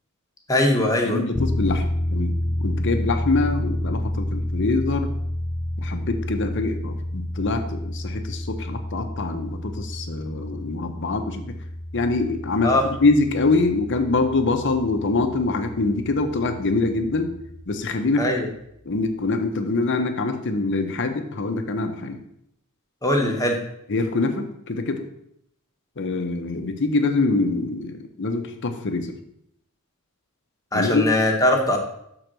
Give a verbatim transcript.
ايوه ايوه. وجربت فوز باللحمه كمان، كنت جايب لحمه وبقالها فتره في الفريزر، وحبيت كده فجأة طلعت صحيت الصبح قعدت اقطع البطاطس آه، مربعات مش عارف إيه. يعني عملت اه بيزك قوي، وكان برضو بصل وطماطم وحاجات من دي كده، وطلعت جميله جدا. بس خلينا في ايوه. ان الكنافه، انت بما انك عملت الحادق هقول لك انا على حاجه. قول لي حلو. هي الكنافه كده كده آه، بتيجي لازم لازم تحطها في الفريزر. عشان ماشي. آه، تعرف تقطع.